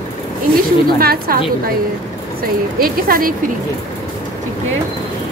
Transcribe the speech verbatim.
English Urdu math साथ होता है ये, सही है, एक के साथ एक फ्री। ठीक है,